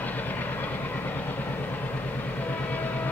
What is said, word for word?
(no speech)